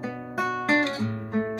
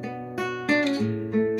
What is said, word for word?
(no speech)